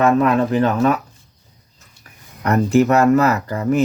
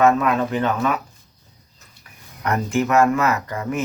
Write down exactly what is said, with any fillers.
ผ่านมานะพี่น้องเนาะอันที่ผ่านมาก็มี